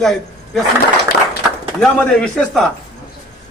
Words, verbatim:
यामध्ये विशेषतः